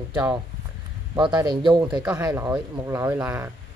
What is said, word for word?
tròn. Bao tay đèn vuông thì có hai loại, một loại là